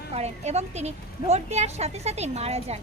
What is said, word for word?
করেন এবং তিনি ভোট দেওয়ার সাথে সাথেই মারা যান।